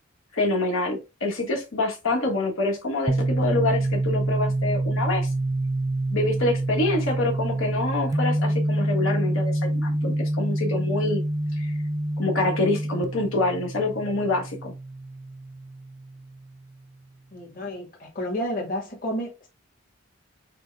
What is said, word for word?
Fenomenal. El sitio es bastante bueno, pero es como de ese tipo de lugares que tú lo probaste una vez, viviste la experiencia, pero como que no fueras así como regularmente a desayunar, porque es como un sitio muy, como característico, muy puntual, no es algo como muy básico. Y, no, y en Colombia de verdad se come